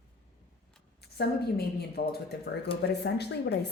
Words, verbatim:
Some of you may be involved with the Virgo, but essentially what I